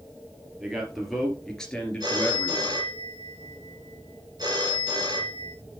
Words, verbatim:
They got the vote extended to everyone.